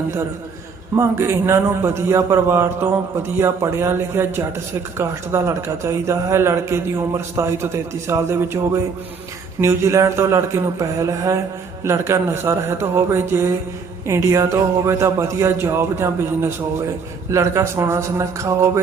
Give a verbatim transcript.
ਅੰਦਰ ਮੰਗ ਇਹਨਾਂ ਨੂੰ ਵਧੀਆ ਪਰਿਵਾਰ ਤੋਂ ਵਧੀਆ ਪੜ੍ਹਿਆ ਲਿਖਿਆ ਜੱਟ ਸਿੱਖ ਕਾਸਟ ਦਾ ਲੜਕਾ ਚਾਹੀਦਾ ਹੈ। ਲੜਕੇ ਦੀ ਉਮਰ ਸਤਾਈ ਤੋਂ ਤੇਤੀ ਸਾਲ ਦੇ ਵਿੱਚ ਹੋਵੇ। ਨਿਊਜ਼ੀਲੈਂਡ ਤੋਂ ਲੜਕੇ ਨੂੰ ਪਹਿਲ ਹੈ। ਲੜਕਾ ਨਸ਼ਾ ਰਹਿਤ ਹੋਵੇ। ਜੇ ਇੰਡੀਆ ਤੋਂ ਹੋਵੇ ਤਾਂ ਵਧੀਆ ਜੌਬ ਜਾਂ ਬਿਜ਼ਨਸ ਹੋਵੇ। ਲੜਕਾ ਸੋਹਣਾ ਸੁਨੱਖਾ ਹੋਵੇ।